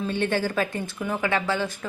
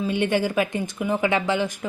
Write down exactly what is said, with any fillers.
మిల్లి దగ్గర పట్టించుకుని ఒక డబ్బాలో స్టోర్